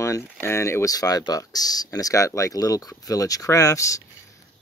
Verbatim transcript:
one, and it was five bucks. And it's got like little Village Crafts.